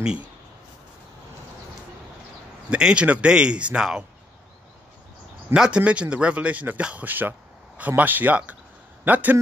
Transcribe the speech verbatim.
me. The Ancient of Days now. Not to mention the revelation of Yahushua HaMashiach. Not to